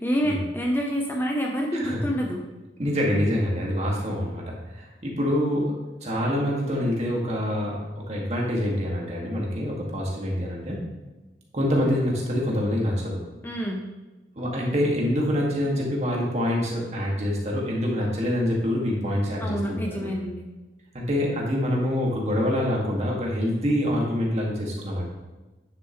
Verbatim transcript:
ఏం ఎంజాయ్ చేసామనేది ఎవరికీ గుర్తుండదు. నిజంగా. నిజంగానే. అది వాస్తవం అనమాట. ఇప్పుడు చాలా మందితోనెళ్తే ఒక, ఒక అడ్వాంటేజ్ ఏంటి అనంటే అండి మనకి ఒక పాజిటివ్ ఏంటి అనంటే, కొంతమందికి నచ్చుతది, కొంతమందికి నచ్చదు. హ్మ్. వ అంటే ఎందుకు నచ్చదని చెప్పి వాళ్ళు పాయింట్స్ యాడ్ జేస్తారు. ఎందుకు నచ్చలేదని చెప్పి కూడా వీళ్ళు పాయింట్స్ యాడ్ అవును. చేస్తూ ఉంటారు. నిజమేనండి. అంటే అది మనము ఒక గొడవలా గాకుండా ఒక హెల్తీ ఆర్గ్యుమెంట్ లాగా చేసుకున్నామం